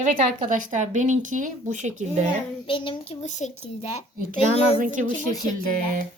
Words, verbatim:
Evet arkadaşlar, benimki bu şekilde. Hmm, benimki bu şekilde. İkranaz'ınki bu şekilde. bu şekilde.